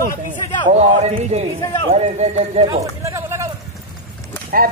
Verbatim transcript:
पीछे जाओ, पीछे जाओ।